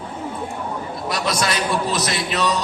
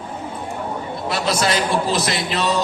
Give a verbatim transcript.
Babasahin ko po sa inyo